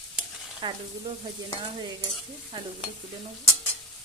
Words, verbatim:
আলুগুলো ভেজে নেওয়া হয়ে গেছে, আলুগুলো তুলে নেব।